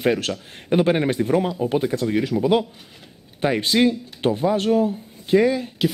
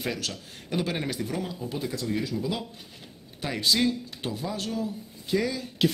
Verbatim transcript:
φέρουσα. Εδώ πέρα είναι μες στη βρώμα, οπότε κάτσα να το γυρίσουμε από εδώ. Type-C, το βάζω και...